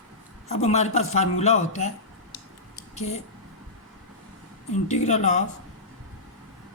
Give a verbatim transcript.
अब हमारे पास फार्मूला होता है कि इंटीग्रल ऑफ